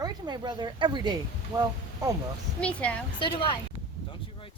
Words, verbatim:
I write to my brother every day. Well, almost. Me too. So do I. Don't you write